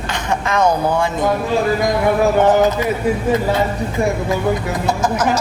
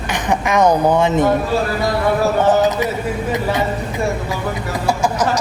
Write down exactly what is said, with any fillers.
อ้าวมอนี่